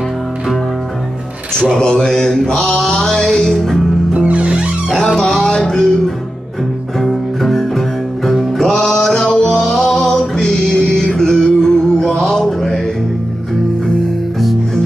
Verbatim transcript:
Trouble in mind, am I blue? But I won't be blue always.